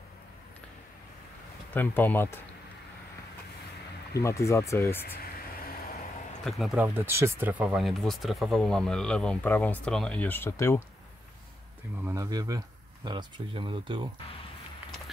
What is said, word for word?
tempomat. Klimatyzacja jest tak naprawdę trzystrefowa, nie dwustrefowa, bo mamy lewą, prawą stronę i jeszcze tył. Tutaj mamy nawiewy. Zaraz przejdziemy do tyłu.